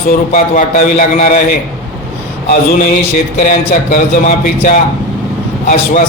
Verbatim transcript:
स्वरूपात वाटावी लागणार आहे। अजूनही शेतकऱ्यांच्या कर्जमाफीच्या आश्वासन